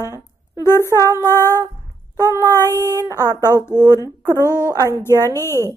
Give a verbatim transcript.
bersama pemain ataupun kru Anjani.